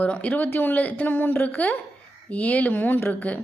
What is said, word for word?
வரும். இருபத்தி ஒன்றில் எத்தனை மூணு இருக்குது? ஏழு மூணு இருக்குது.